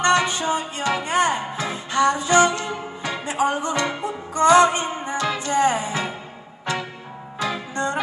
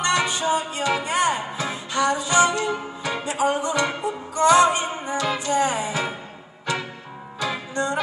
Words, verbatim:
조용해 하루 종일 네 얼굴을 웃고 있는데